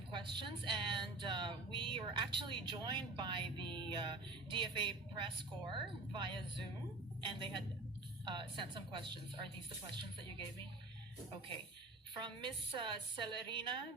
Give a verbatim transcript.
questions, and uh, we were actually joined by the uh, D F A press corps via Zoom, and they had uh, sent some questions. Are these the questions that you gave me? Okay. From Miz Uh, Celerina